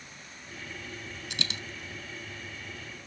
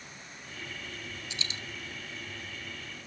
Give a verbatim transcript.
(no speech)